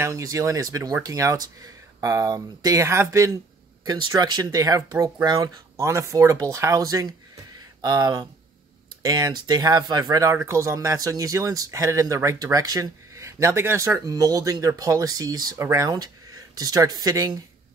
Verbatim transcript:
now New Zealand has been working out. Um, they have been construction. They have broke ground on affordable housing. Uh, and they have, I've read articles on that. So New Zealand's headed in the right direction. Now they got to start molding their policies around to start fitting